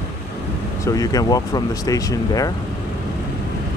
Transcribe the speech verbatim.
So you can walk from the station there